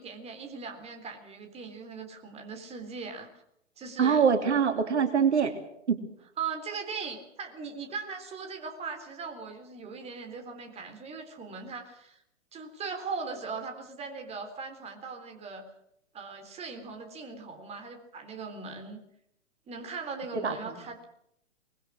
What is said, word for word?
一点点一体两面的感觉一个电影，就是那个《楚门的世界》啊，就然后我是看了，我看了三遍。嗯，这个电影，它你你刚才说这个话，其实让我就是有一点点这方面感触，因为楚门他就是最后的时候，他不是在那个帆船到那个呃摄影棚的尽头嘛，他就把那个门能看到那个门，给打开。然后他